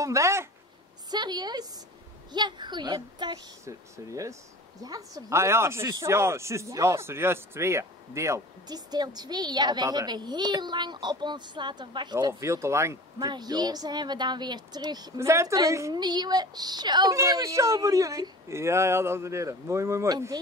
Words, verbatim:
Kom bij? Serieus? Ja, goeiedag. Ser serieus? Ja, serieus. Ah ja, juist, ja, juist, ja. ja, serieus, twee. Deel. Het is deel twee, ja. ja wij hebben heel lang op ons laten wachten. Oh, veel te lang. Maar hier ja. zijn we dan weer terug we met zijn terug. een nieuwe show. Een nieuwe show voor jullie. Ja, ja, dames en heren. Mooi, mooi, mooi.